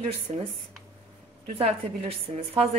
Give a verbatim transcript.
düzeltebilirsiniz. Düzeltebilirsiniz. Fazla